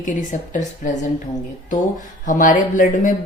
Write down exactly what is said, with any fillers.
के receptors present होंगे तो हमारे ब्लड में